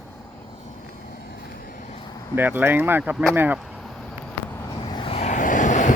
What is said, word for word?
แดดแรงมากครับแม่ๆครับ